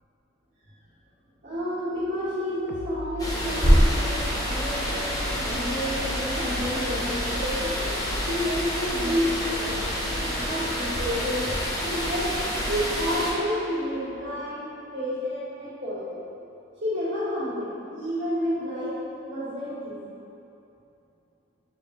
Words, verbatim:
Uh, because she is the strongest person in the family. And during the Sunday celebrations, she makes the dish more enjoyable. And she always remained kind, patient, and positive. She never complained, even when life wasn't easy.